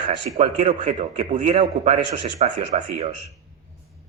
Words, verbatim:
y cualquier objeto que pudiera ocupar esos espacios vacíos.